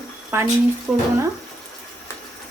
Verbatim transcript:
পানি মিক্স করবো না।